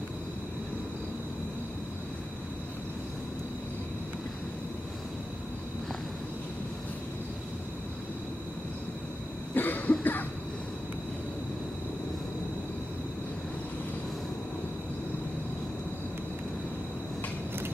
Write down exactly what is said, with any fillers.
(no speech)